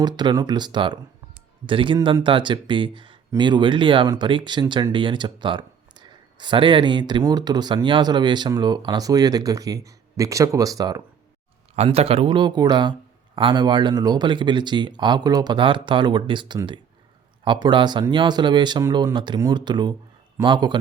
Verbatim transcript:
మూర్తులను పిలుస్తారు. జరిగిందంతా చెప్పి మీరు వెళ్ళి ఆమెను పరీక్షించండి అని చెప్తారు. సరే అని త్రిమూర్తులు సన్యాసుల వేషంలో అనసూయ దగ్గరికి భిక్షకు వస్తారు. అంత కరువులో కూడా ఆమె వాళ్లను లోపలికి పిలిచి ఆకులో పదార్థాలు వడ్డిస్తుంది. అప్పుడు ఆ సన్యాసుల వేషంలో ఉన్న త్రిమూర్తులు మాకొక